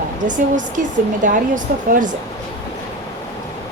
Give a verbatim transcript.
जैसे वो उसकी जिम्मेदारी है, उसका फ़र्ज़ है।